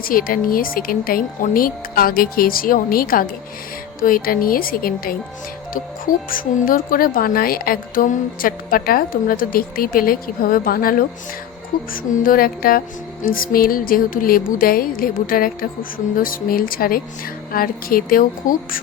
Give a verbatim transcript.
এটা নিয়ে second time, অনেক আগে খেয়েছি, অনেক আগে, তো এটা নিয়ে সেকেন্ড টাইম। তো খুব সুন্দর করে বানায়, একদম চটপাটা। তোমরা তো দেখতেই পেলে কিভাবে বানালো। খুব সুন্দর একটা স্মেল, যেহেতু লেবু দেয়, লেবুটার একটা খুব সুন্দর স্মেল ছাড়ে, আর খেতেও খুব